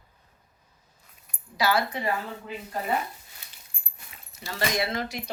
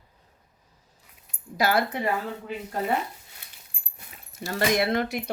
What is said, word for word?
dark Ramar green colour number இரநூற்றி